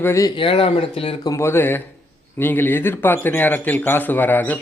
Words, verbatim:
அதிபதி ஏழாம் இடத்தில் இருக்கும்போது நீங்கள் எதிர்பார்த்த நேரத்தில் காசு வராது.